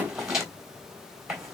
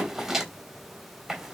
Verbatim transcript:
(no speech)